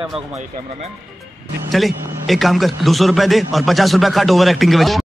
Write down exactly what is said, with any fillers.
Camera घुमाइए cameraman. चले एक काम कर, दो सौ रुपए दे और पचास रुपए काट ओवर एक्टिंग के वजह।